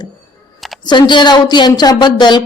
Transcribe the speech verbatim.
संजय राऊत यांच्याबद्दल